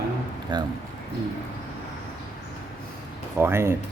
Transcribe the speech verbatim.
ครับขอให้